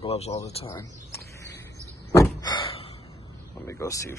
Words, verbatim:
gloves all the time. Let me go see if